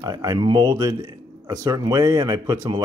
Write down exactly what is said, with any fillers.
I, I molded a certain way and I put some